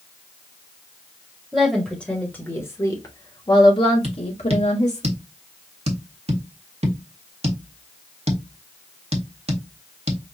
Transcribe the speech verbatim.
Levin pretended to be asleep, while Oblonsky, putting on his